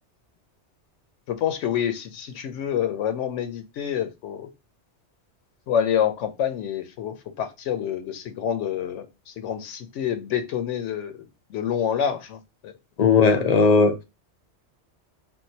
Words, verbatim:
Je pense que oui, si si tu veux, heu, vraiment méditer, heu, faut faut aller en campagne et il faut faut partir de de ces grandes, heu, ces grandes cités bétonnées de de long en large, hein. Ouais. Ouais, ouais, ouais.